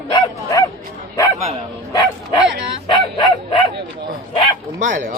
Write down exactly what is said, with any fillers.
卖了，卖了，卖了。